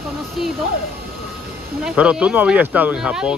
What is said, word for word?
conocido. Pero tú no habías estado en Japón.